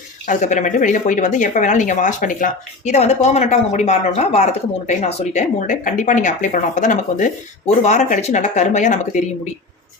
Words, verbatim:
அதுக்கப்புறமேட்டு வெளியில் போயிட்டு வந்து எப்போ வேணாலும் நீங்கள் வாஷ் பண்ணிக்கலாம். இதை வந்து பெர்மனெண்ட்டாக உங்கள் முடி மாறணும்னா வாரத்துக்கு மூணு டைம் நான் சொல்லிட்டேன். மூணு டைம் கண்டிப்பாக நீங்கள் அப்ளை பண்ணணும். அப்போ தான் நமக்கு வந்து ஒரு வாரம் கழிச்சு நல்லா கருமையாக நமக்கு தெரிய முடி.